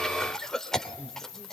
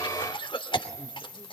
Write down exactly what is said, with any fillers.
(no speech)